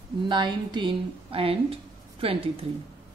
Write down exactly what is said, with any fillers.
nineteen and twenty-three.